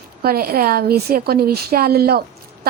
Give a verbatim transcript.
కొన్ని విషయ కొన్ని విషయాలలో